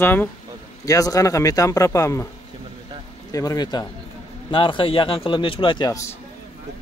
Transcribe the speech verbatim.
Yazı qanaqa, metan propanmi? Temir metan. Temir metan. Narxi yaqin qilib nech pul aytyapsiz?